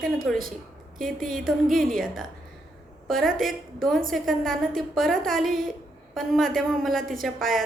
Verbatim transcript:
ते ना थोडीशी की ती इथून गेली. आता परत एक दोन सेकंदानं ती परत आली, पण मग तेव्हा मला तिच्या पायात